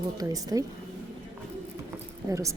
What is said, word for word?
Золотистий. Розкажу.